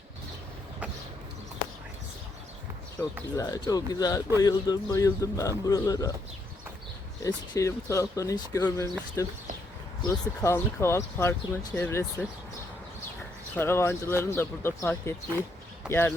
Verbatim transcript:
Çok güzel, çok güzel. Bayıldım, bayıldım ben buralara. Eskişehir'in bu taraflarını hiç görmemiştim. Burası Kanlıkavak Parkı'nın çevresi. Karavancıların da burada park ettiği yerler.